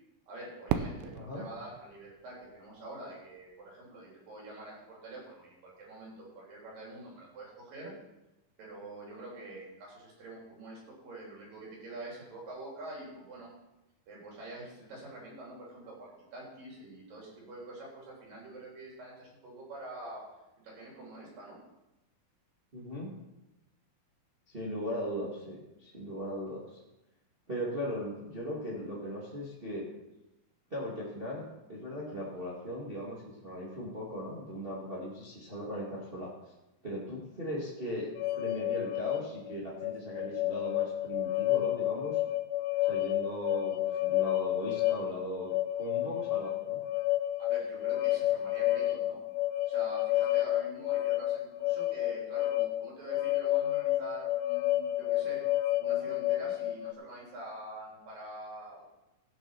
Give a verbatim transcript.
A ver, obviamente, no te va a dar la libertad que tenemos ahora de que, por ejemplo, yo te puedo llamar aquí por teléfono y en cualquier momento, en cualquier parte del mundo me la puedes coger, pero yo creo que en casos extremos como estos, pues lo único que te queda es el boca a boca y, pues bueno, eh, pues hay distintas herramientas, ¿no? Por ejemplo, walkie-talkies y todo ese tipo de cosas, pues al final yo creo que están hechas un poco para situaciones como esta, ¿no? Uh-huh. Sin lugar a dudas, sí, sin lugar a dudas. Pero claro, yo lo que, lo que no sé es que, claro, porque al final es verdad que la población, digamos, que se organiza un poco, ¿no? De un apocalipsis y sabe organizar sola. Pero ¿tú crees que premiaría el caos y que la gente sacaría su lado más primitivo, ¿no? Digamos, o sea, yendo pues, de un lado egoísta, un lado como un poco salvaje, ¿no? A ver, yo creo que se formaría riesgos, ¿no? O sea, fíjate, ahora mismo hay guerras incluso que, claro, ¿cómo te voy a decir que lo van a organizar, mmm, yo qué sé, una ciudad entera si no se organizan para,